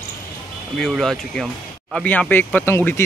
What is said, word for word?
अभी उड़ा चुके हम। अब यहाँ पे एक पतंग उड़ी थी